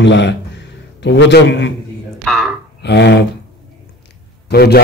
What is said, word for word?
मामला है, तो वो तो हाँ तो